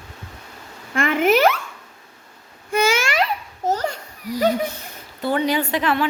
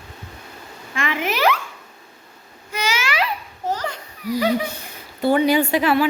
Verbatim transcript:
আরে হ্যাঁ তোর নেলস থেকে আমার